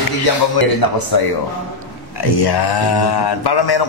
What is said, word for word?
Bigyan ko mo rin ako sa'yo. Ayan. Para meron